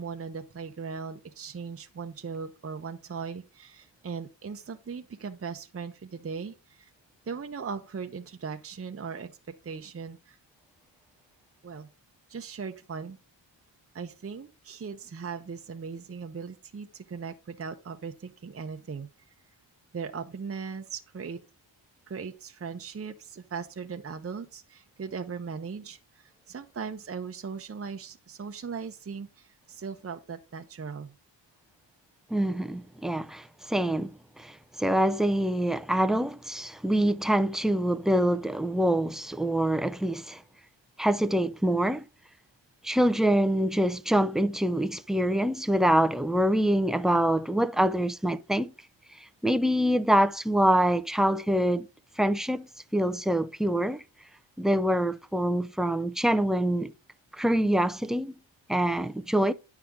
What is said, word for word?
someone on the playground, exchange one joke or one toy, and instantly become best friend for the day. There were no awkward introduction or expectation. Well, just shared fun. I think kids have this amazing ability to connect without overthinking anything. Their openness create, creates friendships faster than adults could ever manage. Sometimes I wish socialize, socializing still felt that natural. Hmm. Yeah, same. So as a adult, we tend to build walls or at least hesitate more. Children just jump into experience without worrying about what others might think. Maybe that's why childhood friendships feel so pure. They were formed from genuine curiosity and joy.